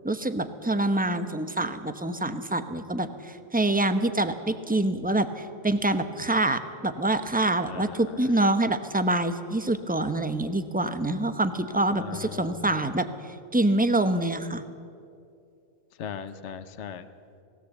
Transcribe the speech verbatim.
รู้สึกแบบทรมานสงสารแบบสงสารสัตว์เลยก็แบบพยายามที่จะแบบไม่กินหรือว่าแบบเป็นการแบบฆ่าแบบว่าฆ่าแบบว่าทุบน้องให้แบบสบายที่สุดก่อนอะไรอย่างเงี้ยดีกว่านะเพราะความคิดอ้อแบบรู้สึกสงสารแบบกินไม่ลงเลยอะค่ะใช่ใช่ใช่